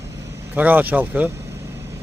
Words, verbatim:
Karaağaç halkı